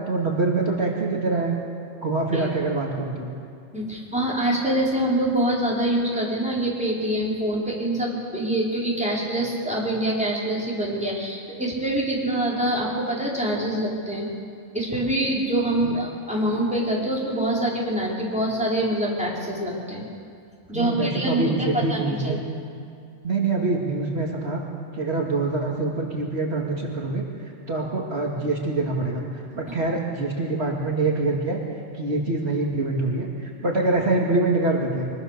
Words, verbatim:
तो नब्बे रुपए तो टैक्सी की तरह है, घुमा फिरा के अगर बात करें तो। हम्म, और आजकल जैसे हम लोग बहुत ज्यादा यूज करते हैं ना ये पेटीएम फोन पे इन सब ये, क्योंकि कैशलेस अब इंडिया कैशलेस ही बन गया है, तो इस पे भी कितना ज्यादा आपको पता है चार्जेस लगते हैं। इस पे भी जो हम अमाउंट पे करते हैं उस पे बहुत सारी पेनाल्टी, बहुत सारे मतलब टैक्सेस लगते हैं जो नहीं, हमें वैसे तो रियल अभी में पता रिसेंटली नहीं न्यूज़ में, चलता। नहीं नहीं, अभी न्यूज़ में ऐसा था कि अगर आप दो हज़ार से ऊपर की यूपीआई ट्रांजेक्शन करोगे तो आपको जीएसटी देना पड़ेगा। बट खैर जीएसटी डिपार्टमेंट ने ये क्लियर किया है कि ये चीज़ नहीं इम्प्लीमेंट हो रही है। बट अगर ऐसा इम्प्लीमेंट कर देते हैं